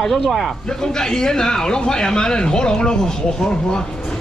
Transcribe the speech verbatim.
做出来啊！你讲介伊迄哪有拢发炎啊？恁喉咙拢好好好。